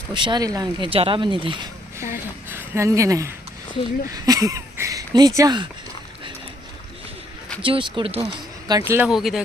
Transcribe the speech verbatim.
ಹುಷಾರಿಲ್ಲ ನನಗೆ, ಜ್ವರ ಬಂದಿದೆ ನನಗೇನೆ. ನಿಜ ಜ್ಯೂಸ್ ಕುಡಿದು ಗಂಟಲೆಲ್ಲ ಹೋಗಿದೆ,